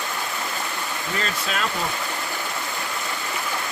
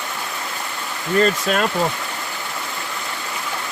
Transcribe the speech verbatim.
Weird sample.